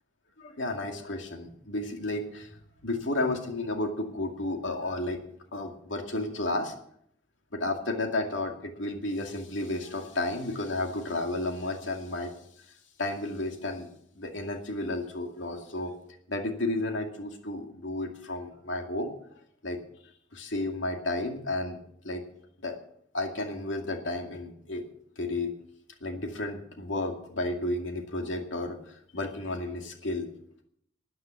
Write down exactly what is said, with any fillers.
Yeah, nice question. Basic like before I was thinking about to go to a, or like a virtual class, but after that I thought it will be a simply waste of time because I have to travel a much and my time will waste and the energy will also lose. So that is the reason I choose to do it from my home, like to save my time and like that I can invest that time in a very like different work by doing any project or working on any skill.